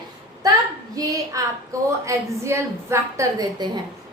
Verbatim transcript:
तब ये आपको एक्सियल वेक्टर देते हैं।